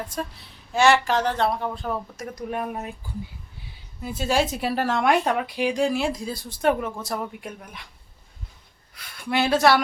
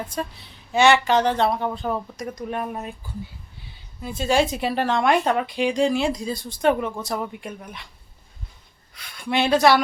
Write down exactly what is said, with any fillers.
আচ্ছা এক কাদা জামা কাপড় সব ওপর থেকে তুলে আনলাম, এক্ষুনি নিচে যাই চিকেনটা নামাই, তারপর খেয়ে দিয়ে নিয়ে ধীরে সুস্থে ওগুলো গোছাবো বিকেলবেলা। মেয়েটা চান